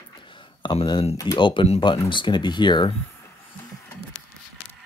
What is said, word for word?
Um, and then the open button is going to be here.